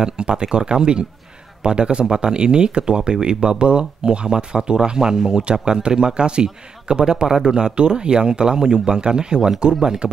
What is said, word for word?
empat ekor kambing. Pada kesempatan ini, Ketua P W I Babel Muhammad Fatur Rahman mengucapkan terima kasih kepada para donatur yang telah menyumbangkan hewan kurban kepada